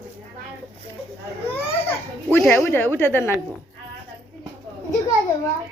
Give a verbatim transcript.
উঠে উঠে উঠে দেন রাখবো